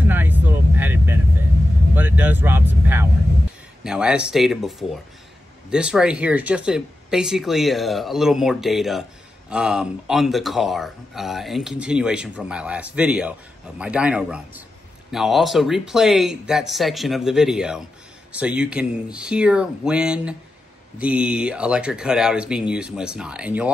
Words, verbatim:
A nice little added benefit, but it does rob some power. Now, as stated before, this right here is just a basically a, a little more data um, on the car uh, in continuation from my last video of my dyno runs. Now, I'll also replay that section of the video so you can hear when the electric cutout is being used and when it's not. And you'll